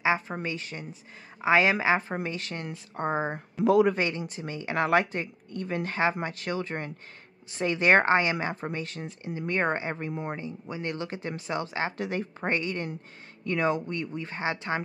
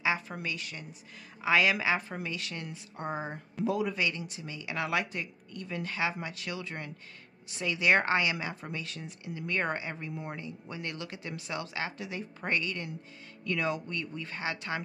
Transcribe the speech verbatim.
affirmations. I am affirmations are motivating to me, and I like to even have my children say their I am affirmations in the mirror every morning when they look at themselves after they've prayed and, you know, we, we've had time